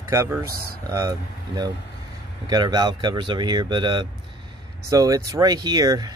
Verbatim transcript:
covers. Uh, you know, we got our valve covers over here, but uh, so it's right here.